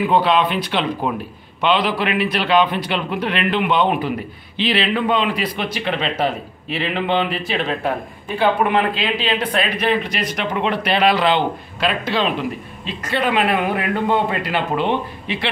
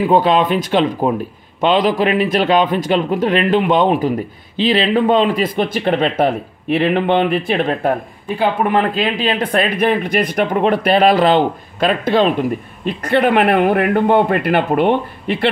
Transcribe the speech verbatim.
ఇంకొక half inch కలుపుకోండి. పావుదొక్క రెండు ఇంచులకు హాఫ్ ఇంచ్ కలుపుకుంటే రెండు బావు ఉంటుంది. ఈ రెండు బావుని తీసుకొచ్చి ఇక్కడ పెట్టాలి. ఈ రెండు బావుని తెచ్చి ఇక్కడ పెట్టాలి. ఇక అప్పుడు మనకేంటి అంటే సైడ్ జాయింట్లు చేసేటప్పుడు కూడా తేడాలు రావు, కరెక్ట్గా ఉంటుంది. ఇక్కడ మనం రెండు బావు పెట్టినప్పుడు ఇక్కడ